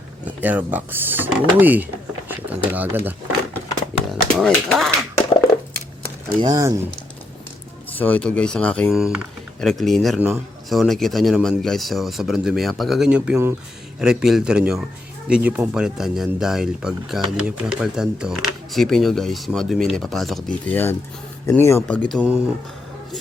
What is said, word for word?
Airbox. Uy, shit, ang galagad ah. Ayan. Ay, ah! Ayan. So, ito guys ang aking air cleaner, no? So, nakita nyo naman guys, so, sobrang dumi. Pag ganyan po yung air filter nyo, hindi nyo pong palitan yan dahil pagka hindi nyo pinapalitan to, isipin nyo guys, mga dumi na papasok dito yan. Yan ngayon, pag itong